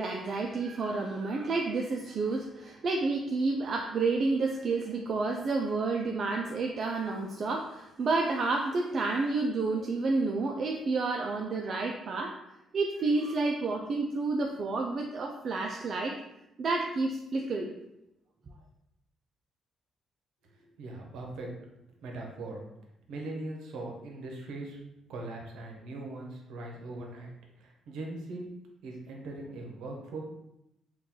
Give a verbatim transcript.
anxiety for a moment, like this is huge. Like we keep upgrading the skills because the world demands it uh, non-stop, but half the time you don't even know if you are on the right path. It feels like walking through the fog with a flashlight that keeps flickering.